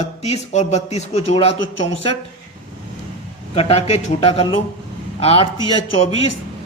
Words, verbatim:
बत्तीस और बत्तीस को जोड़ा तो चौंसठ, कटा के छोटा कर लो, आठ या चौबीस